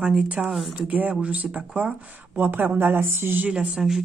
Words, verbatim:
un état de guerre ou je sais pas quoi. Bon, après, on a la six G, la cinq G